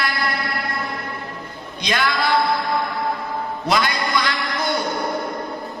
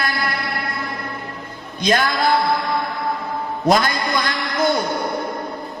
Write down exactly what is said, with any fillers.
Ya Rabb, wahai Tuhanku,